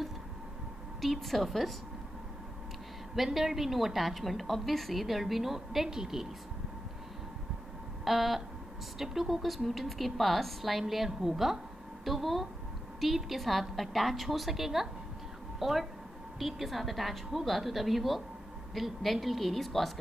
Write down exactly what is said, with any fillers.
teeth surface, when there will be no attachment, obviously there will be no dental caries. uh, Streptococcus mutans के पास slime layer होगा तो वो teeth के साथ attach हो सकेगा, और टीथ के साथ अटैच होगा तो तभी वो डेंटल केरीज कॉज